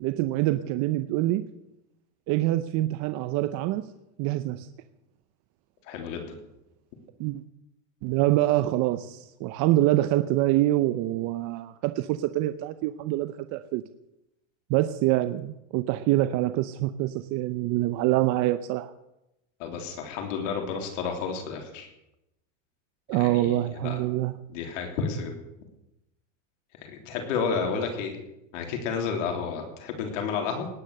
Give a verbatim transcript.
لقيت المعيده بتكلمني بتقول لي اجهز في امتحان اعذار اتعمل، جهز نفسك. حلو جدا. ده بقى خلاص، والحمد لله دخلت بقى ايه واخدت الفرصه الثانيه بتاعتي والحمد لله دخلت قفلته. بس يعني قلت احكي لك على قصه من القصص يعني اللي معلقه معايا بصراحه. بس الحمد لله ربنا سترها خالص في الاخر. اه والله يعني الحمد لا لله. دي حاجه كويسه جدا. يعني تحب اقول لك ايه؟ انا كده كده نازل القهوه، تحب نكمل على القهوه؟